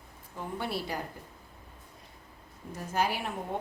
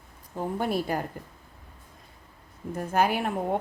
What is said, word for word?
ரொம்ப நீட்டாக இருக்குது. இந்த சாரியை நம்ம